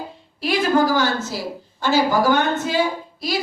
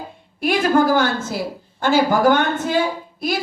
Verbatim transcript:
ઈ જ ભગવાન છે અને ભગવાન છે ઈ